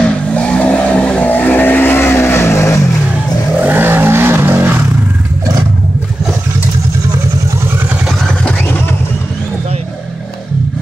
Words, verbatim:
(no speech)